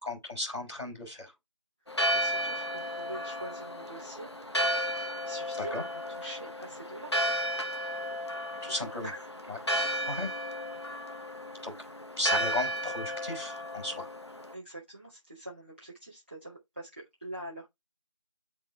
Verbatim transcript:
quand on sera en train de le faire. Et surtout que vous pouvez choisir un dossier, il suffit D'accord? de toucher à ces deux-là. Tout simplement. Ouais. Ouais. Donc, ça les rend productifs en soi. Exactement, c'était ça mon objectif, c'est-à-dire parce que là, à l'heure